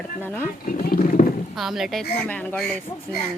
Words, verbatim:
పెడుతున్నాను. ఆమ్లెట్ అయితే మా మేనగోళ్ళు వేసిందండి.